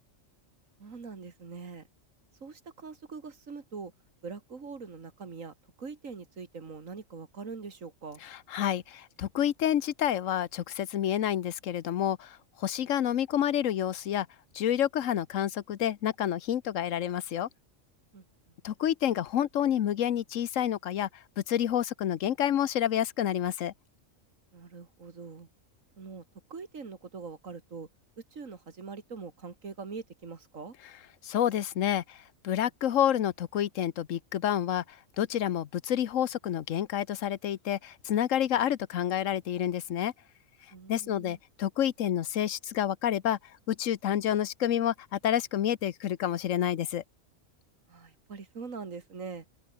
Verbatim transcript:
そうなんですね。そうした観測が進むと、ブラックホールの中身や特異点についても何かわかるんでしょうか？はい、特異点自体は直接見えないんですけれども、星が飲み込まれる様子や重力波の観測で中のヒントが得られますよ。うん、特異点が本当に無限に小さいのかや物理法則の限界も調べやすくなります。なるほど。その特異点のことがわかると、宇宙の始まりとも関係が見えてきますか？そうですね。ブラックホールの特異点とビッグバンはどちらも物理法則の限界とされていて、つながりがあると考えられているんですね。うーですので、ん。特異点の性質が分かれば、宇宙誕生の仕組みも新しく見えてくるかもしれないです。あ、やっぱりそうなんですね。